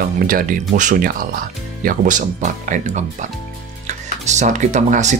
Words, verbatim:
yang menjadi musuhnya Allah. Yakobus empat ayat keempat. Saat kita mengasihi